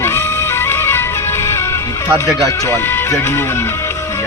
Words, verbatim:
ይታደጋቸዋል ደግሞ